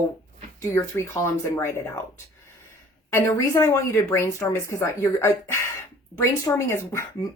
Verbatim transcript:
do your three columns and write it out. And the reason I want you to brainstorm is because you're uh, brainstorming is